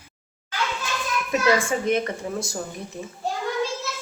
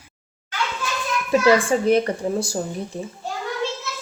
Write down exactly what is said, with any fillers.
पिठावर सगळी एकत्र मिसळून घेते.